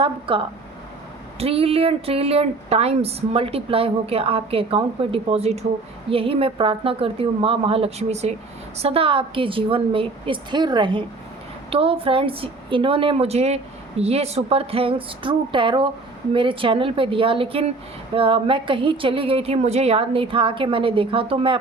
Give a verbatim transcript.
सबका trillion trillion times multiply होकर आपके अकाउंट पर डिपॉजिट हो, यही मैं प्रार्थना करती हूँ माँ महालक्ष्मी से, सदा आपके जीवन में स्थिर रहें। तो फ्रेंड्स, इन्होंने मुझे ये सुपर थैंक्स ट्रू टैरो मेरे चैनल पे दिया, लेकिन आ, मैं कहीं चली गई थी, मुझे याद नहीं था कि मैंने देखा, तो मैं